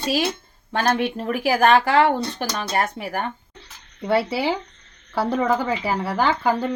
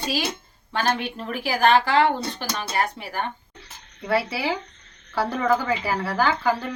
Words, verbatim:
మనం వీటిని ఉడికేదాకా ఉంచుకుందాం గ్యాస్ మీద. ఇవైతే కందులు ఉడకబెట్టాను కదా, కందులు